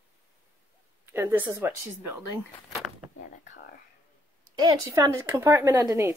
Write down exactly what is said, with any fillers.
And this is what she's building. Yeah, the car. And she found a compartment underneath.